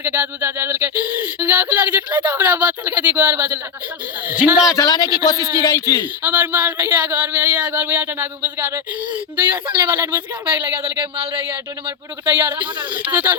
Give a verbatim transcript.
जिंदा जलाने की कोशिश की गई थी। हमार माल रही है घर में, ये घर में आटा नागू मुस्कार दुई साल वाला मुस्कार बैग लगा दल के माल रही है। दो नंबर पूरा तैयार